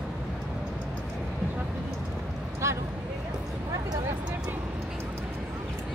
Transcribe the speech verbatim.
Claro.